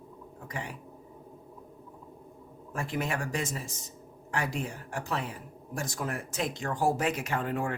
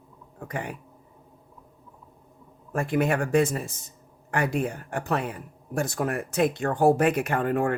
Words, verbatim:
okay? Like you may have a business idea, a plan, but it's going to take your whole bank account in order